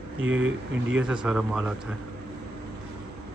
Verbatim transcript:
ये इंडिया से सारा माल आता है।